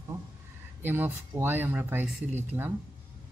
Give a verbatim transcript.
M of Y আমরা পাইছি, লিখলাম